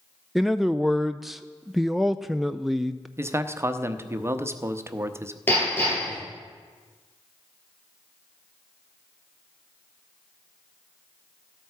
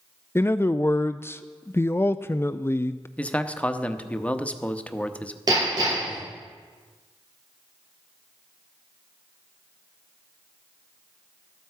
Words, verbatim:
In other words, the alternate lead. These facts cause them to be well disposed towards his.